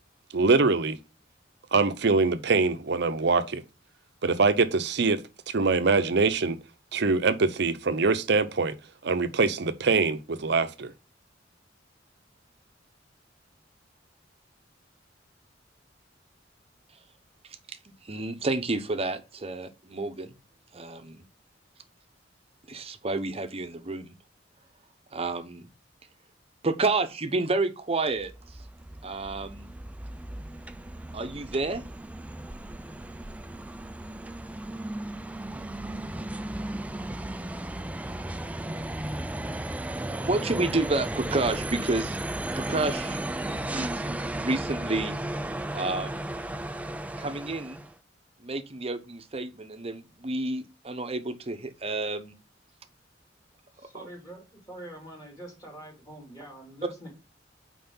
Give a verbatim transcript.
literally, I'm feeling the pain when I'm walking. But if I get to see it through my imagination, through empathy from your standpoint, I'm replacing the pain with laughter. Thank you for that, uh, Morgan. Um, this is why we have you in the room. Um, Prakash, you've been very quiet. Um, are you there? What should we do about Prakash? Because Prakash recently um, coming in, making the opening statement, and then we are not able to hit. Um... Sorry, bro. Sorry, Raman. I just arrived home. Yeah, I'm listening.